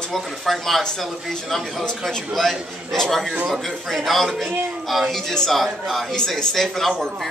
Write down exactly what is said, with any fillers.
Welcome to Frank Myers Television. I'm your host, Country Black. This right here is my good friend Donovan. Uh, he just, uh, uh, he said, Stephen, I work very